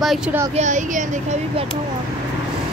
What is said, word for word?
Bike चढ़ा के आ ही गया, देखा भी बैठा हुआ।